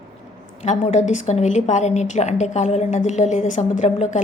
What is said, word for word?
ఆ మూటను తీసుకొని వెళ్ళి పారే నీటిలో అంటే కాలువలో, నదుల్లో లేదా సముద్రంలో